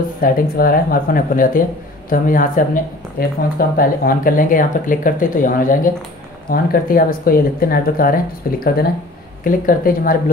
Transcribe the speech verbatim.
Settings वगैरह हमारे phone open हो जाती है। तो हमें यहाँ से अपने एयरफोन्स को हम पहले ऑन कर लेंगे। यहाँ पर क्लिक करते ही तो ये ऑन हो जाएंगे। ऑन करते ही आप इसको ये लिखते नेटवर्क आ रहे हैं तो उस पर क्लिक कर देना है। क्लिक करते ही जो हमारे